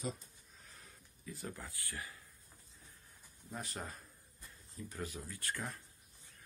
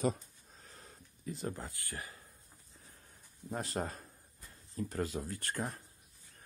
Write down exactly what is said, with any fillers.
to. I zobaczcie, nasza imprezowiczka